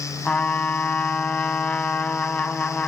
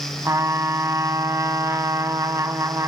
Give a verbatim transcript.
Ah.